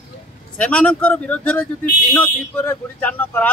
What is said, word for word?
सेमानंकर विरोध में जदि दिन द्वीपर गुड़ीचालन करा